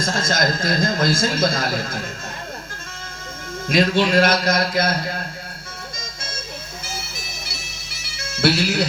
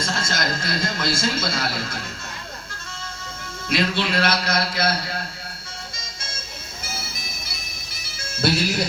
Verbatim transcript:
जैसा चाहते हैं वैसे ही बना लेते हैं। निर्गुण निराकार क्या है? बिजली है।